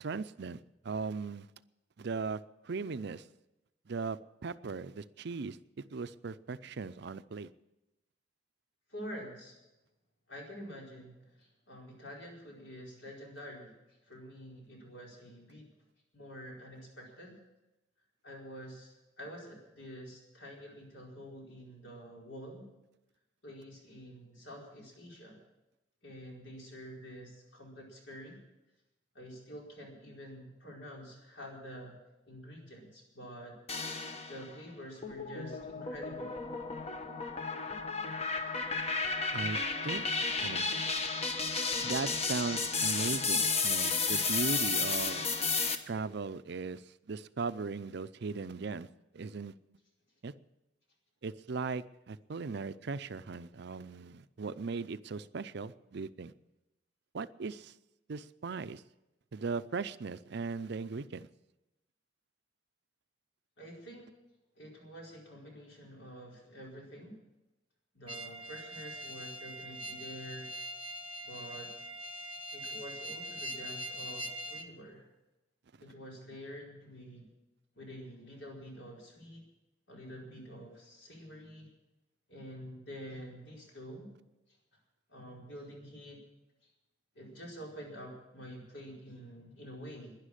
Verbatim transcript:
transcend um, the creaminess, the pepper, the cheese. It was perfection on a plate. Florence, I can imagine. Um, Italian food is legendary. For me, it was a bit more unexpected. I was I was at this tiny little hole in the wall place in Southeast Asia, and they serve this complex curry. I still can't even pronounce half the ingredients, but the flavors were just incredible. I think uh, that sounds amazing. You know, the beauty of travel is discovering those hidden gems, isn't it? It's like a culinary treasure hunt. Um, what made it so special, do you think? What is the spice, the freshness, and the ingredients? I think it was a combination of everything. The freshness was definitely there, but it was also the depth of flavor. It was layered with with a little bit of sweet, a little bit of savory, and then this slow um, building heat. It just opened up my plate in in a way.